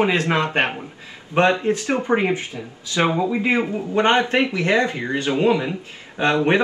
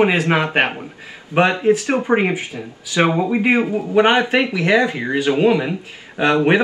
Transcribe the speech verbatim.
one is not that one, but it's still pretty interesting. So what we do, what I think we have here is a woman uh, with a